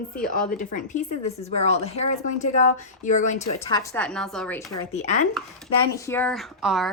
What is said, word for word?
See all the different pieces. This is where all the hair is going to go. You are going to attach that nozzle right here at the end. Then here are